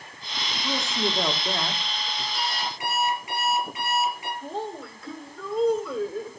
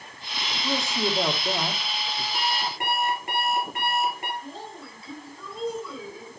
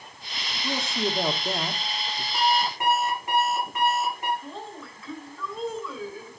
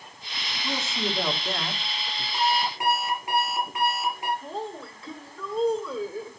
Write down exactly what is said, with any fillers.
We'll see about that.